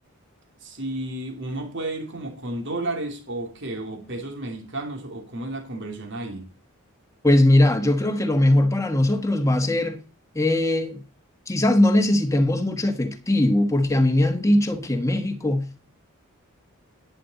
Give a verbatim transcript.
Si uno puede ir como con dólares o qué, o pesos mexicanos, o cómo es la conversión ahí. Pues mira, yo creo que lo mejor para nosotros va a ser, eh, quizás no necesitemos mucho efectivo, porque a mí me han dicho que en México